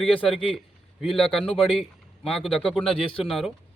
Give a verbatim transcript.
తిరిగేసరికి వీళ్ళ కన్నుబడి మాకు దక్కకుండా చేస్తున్నారు.